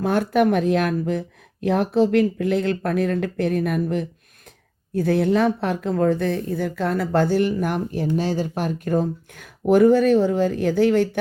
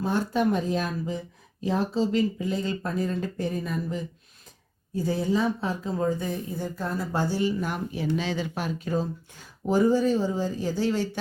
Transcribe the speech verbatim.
Martha Maria அன்பு, யாக்கோபின் பிள்ளைகள் பன்னிரண்டு பேரின் அன்பு. இதையெல்லாம் பார்க்கும் பொழுது இதற்கான பதில் நாம் என்ன எதிர்பார்க்கிறோம்? ஒருவரை ஒருவர் எதை வைத்து